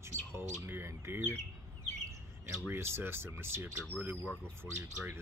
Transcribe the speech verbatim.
you hold near and dear, and reassess them to see if they're really working for your greatest